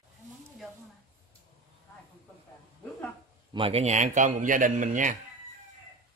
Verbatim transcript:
Mời cả nhà ăn cơm cùng gia đình mình nha.